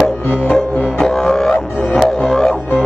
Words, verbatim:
(no speech)